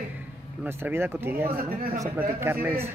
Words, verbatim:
nuestra vida cotidiana, ¿no? Vamos a platicarles